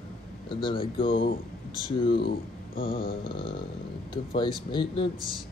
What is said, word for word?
and then I go to uh, device maintenance,